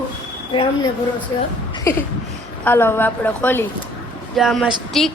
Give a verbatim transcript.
અમને ભરોસો. હાલો હવે આપણે ખોલી જો આમાં સ્ટીક